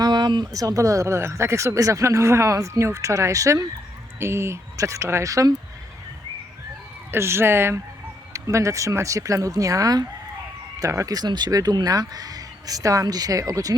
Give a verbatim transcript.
Mam, tak jak sobie zaplanowałam w dniu wczorajszym i przedwczorajszym, że będę trzymać się planu dnia. Tak, jestem z siebie dumna. Wstałam dzisiaj o godzinie